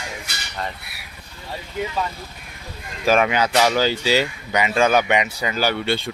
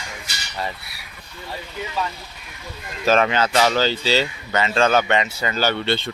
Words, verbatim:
तर आम्ही आता आलो इथे बँड्राला बँड स्टँडला व्हिडिओ शूट